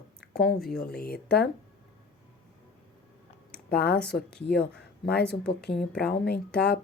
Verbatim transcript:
com violeta. Passo aqui, ó, mais um pouquinho para aumentar